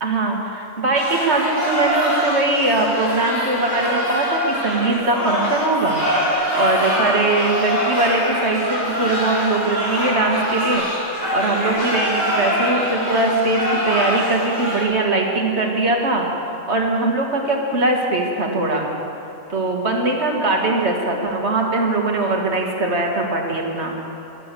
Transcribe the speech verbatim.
हाँ, भाई की शादी में तो मैंने उसको वही अ, प्रोग्राम के वगैरह में कहा था कि संगीत का फंक्शन होगा और सारे लड़की वाले के साइड से तो थोड़े बहुत लोग रहेंगे डांस के लिए और हम लोग भी रहेंगे। तो वैसे ही उसने पूरा स्टेज की तैयारी कर दी थी, बढ़िया लाइटिंग कर दिया था और हम लोग का क्या खुला स्पेस था थोड़ा, तो बंद नहीं था, गार्डन जैसा था, वहाँ पे हम लोगों ने ऑर्गेनाइज करवाया था पार्टी अपना।